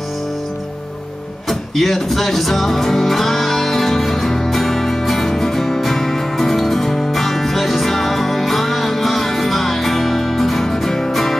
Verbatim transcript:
Yeah, the pleasure's all mine. All the pleasure's all mine, mine, mine.